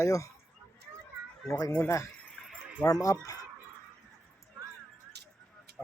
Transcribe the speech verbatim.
tayo. Walking muna. Warm up.